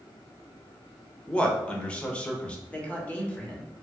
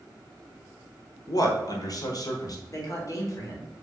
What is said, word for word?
What, under such circumstances? They caught game for him.